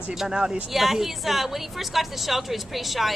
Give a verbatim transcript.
Has he been out? He's, yeah, he's, uh, when he first got to the shelter, he was pretty shy.